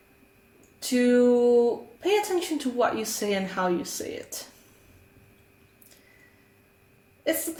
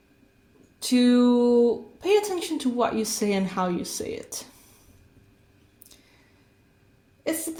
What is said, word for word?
to pay attention to what you say and how you say it. It's